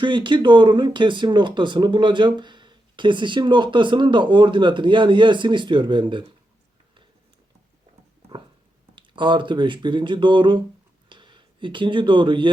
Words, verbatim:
Şu iki doğrunun kesişim noktasını bulacağım. Kesişim noktasının da ordinatını yani y'sini istiyor benden. Artı beş birinci doğru. İkinci doğru y